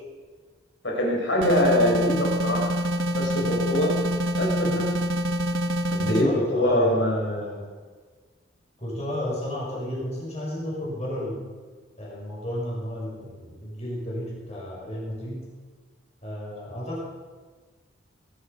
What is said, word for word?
فكانت حاجه جديده بصراحه. بس البطوله ألف قد ايه البطوله؟ ما كورتوا صنع تغيير، بس مش عايزين نخرج بره موضوعنا ان هو الجيل التاريخي بتاع ريال مدريد. آه، اعتقد